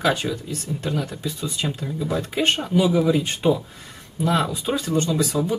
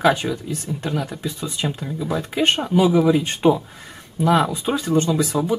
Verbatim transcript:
скачивает из интернета пятьсот с чем-то мегабайт кэша, но говорит, что на устройстве должно быть свободно